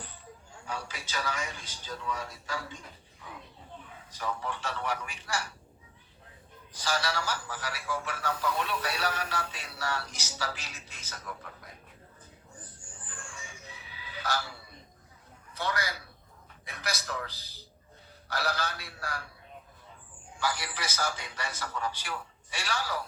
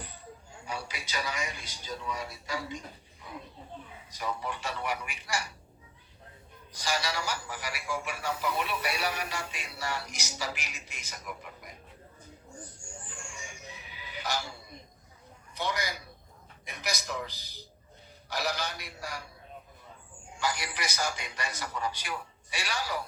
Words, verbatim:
Ang pitsa na ngayon is January thirtieth. So, more than one week na. Sana naman makarecover ng Pangulo. Kailangan natin ng stability sa government. Ang foreign investors alanganin ng pag-invest sa atin dahil sa korupsyon. Eh lalo,